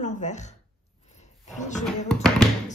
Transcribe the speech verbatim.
l'envers. Puis je les retourne.